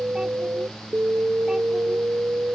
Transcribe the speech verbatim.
(no speech)